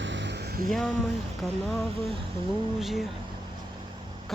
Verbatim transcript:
ями, канави, лужі.